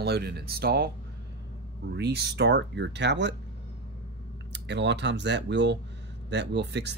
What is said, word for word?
download and install, restart your tablet, and a lot of times that will that will fix